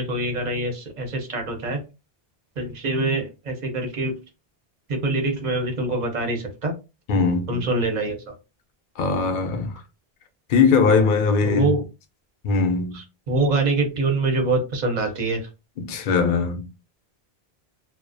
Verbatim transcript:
देखो ये गाना ये ऐसे स्टार्ट होता है, सच्चे में ऐसे करके। देखो लिरिक्स मैं अभी तुमको बता नहीं सकता, हम्म तुम सुन लेना ये सब। आ, ठीक है भाई, मैं अभी। वो हम्म वो गाने की ट्यून मुझे बहुत पसंद आती है। अच्छा।